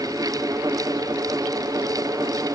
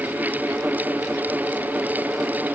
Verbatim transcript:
(no speech)